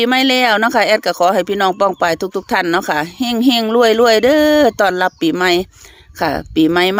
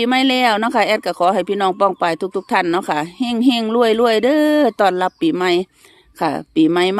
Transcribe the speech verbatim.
ปีใหม่แล้วเนาะค่ะแอดก็ขอให้พี่น้องป้องปายทุกๆท่านเนาะค่ะเฮงเฮงรวยรวยเด้อตอนรับปีใหม่ค่ะปีใหม่